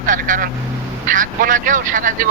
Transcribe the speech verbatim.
তার কারণ থাকবো না কেউ সারা জীবন